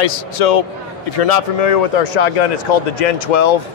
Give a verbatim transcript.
So if you're not familiar with our shotgun, it's called the Gen twelve.